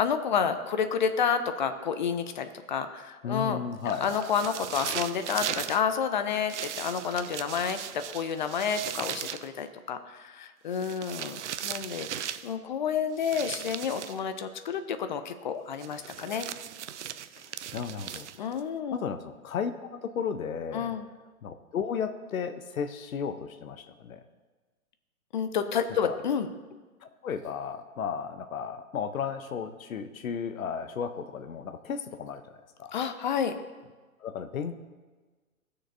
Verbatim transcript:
あの子がこれくれたとかこう言いに来たりとか、ううん、ん、はい。あの子あの子と遊んでたとか言って、ああ、そうだねって言って、あの子なんていう名前って言ったらこういう名前とか教えてくれたりとか。うん、なんで、うん、公園で自然にお友達を作るっていうことも結構ありましたかね。なるほどなるうほど。あとなんかそのん、会話のところで、うん。なんかどうやって接しようとしてましたかね？うんと、たとはなんか、うん。例えば、まあ、なんか、まあ、大人の小中中あ、小学校とかでも、なんかテストとかもあるじゃないですか。あ、はい。だから勉